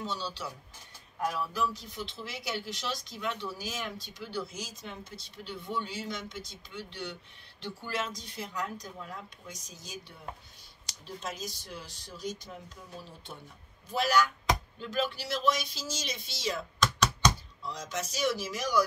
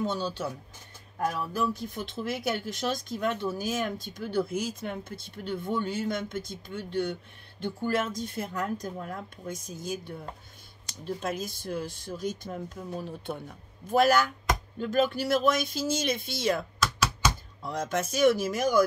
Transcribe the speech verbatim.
monotone. Alors donc il faut trouver quelque chose qui va donner un petit peu de rythme, un petit peu de volume, un petit peu de, de couleurs différentes, voilà, pour essayer de, de pallier ce, ce rythme un peu monotone. Voilà, le bloc numéro un est fini les filles. On va passer au numéro